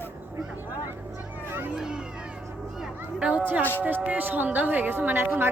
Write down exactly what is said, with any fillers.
এটা হচ্ছে আস্তে আস্তে সন্ধ্যা হয়ে গেছে, মানে এখন